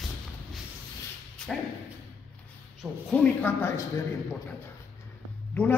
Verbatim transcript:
Okay? So, kumi kata is very important. Do not